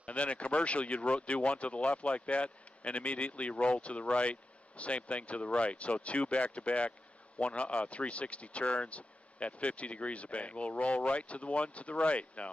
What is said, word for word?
And then in commercial, you'd do one to the left like that and immediately roll to the right, same thing to the right. So two back-to-back, one uh, three sixty turns at fifty degrees of bank. We'll roll right to the one to the right now.